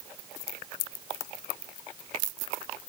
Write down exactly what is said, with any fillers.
(no speech)